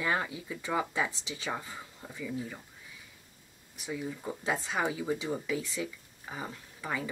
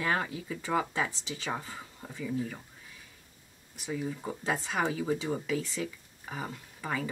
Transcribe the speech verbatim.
Now you could drop that stitch off of your needle. So you go, that's how you would do a basic um, bind